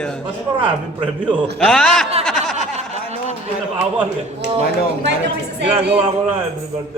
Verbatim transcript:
Mas maraming premyo. Ah! Manong! Manong! Manong! Ginagawa ko lang every birthday.